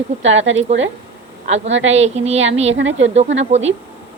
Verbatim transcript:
খুব তাড়াতাড়ি করে আলপনাটা এঁকে নিয়ে আমি এখানে চোদ্দোখানা প্রদীপ